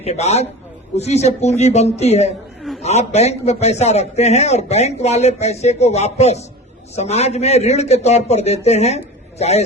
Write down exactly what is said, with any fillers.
के बाद उसी से पूंजी बनती है। आप बैंक में पैसा रखते हैं और बैंक वाले पैसे को वापस समाज में ऋण के तौर पर देते हैं, चाहे